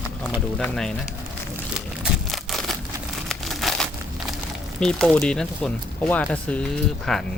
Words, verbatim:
เข้ามาดูด้านในนะโอเคมีโปรดีนะทุกคนเพราะว่าถ้าซื้อผ่าน